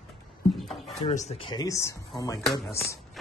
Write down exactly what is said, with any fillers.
Here is the case. Oh my goodness.